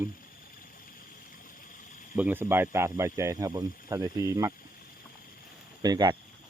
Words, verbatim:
เบิ่งแล้วสบายตาสบายใจนะครับผมท่านใดที่มักบรรยากาศ